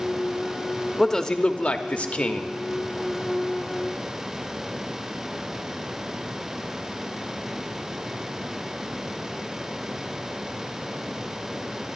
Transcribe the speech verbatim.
What does he look like, this king?